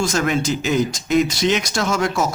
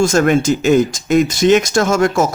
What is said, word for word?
Two seventy eight, এই three extra হবে কখন?